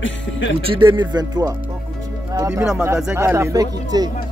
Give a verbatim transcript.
Gucci deux mille vingt-trois. Et puis, il y a un magasin qui est